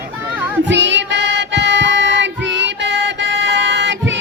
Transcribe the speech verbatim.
Zimmerman, Zimmerman.